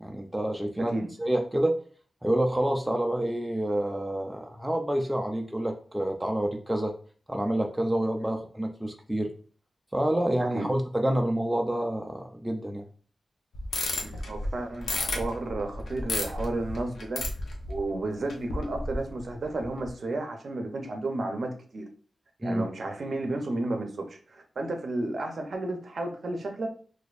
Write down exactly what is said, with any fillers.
يعني أنت شايفينك أكيد. سايح كده، هيقول لك خلاص تعالَ بقى إيه، آه، هيقعد بقى يصيع عليك يقول لك تعالَ أورّيك كذا، تعالَ أعمل لك كذا، ويقعد بقى ياخد منّك فلوس كتير، فلأ يعني حاول أكيد. تتجنب الموضوع ده جدًا يعني. هو فعلًا حوار خطير حوار النصب ده، وبالذات بيكون أكتر ناس مستهدفة اللي هم السُياح عشان ما بيكونش عندهم معلومات كتير، يعني ما إمم. مش عارفين مين اللي بينصب ومين اللي ما بينصبش، فأنت في الأحسن حاجة إن أنت تحاول تخلّي شكلك